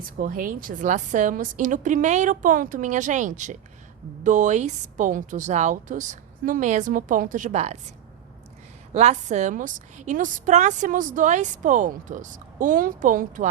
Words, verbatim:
correntes, laçamos. E no primeiro ponto, minha gente, dois pontos altos no mesmo ponto de base. Laçamos. E nos próximos dois pontos, um ponto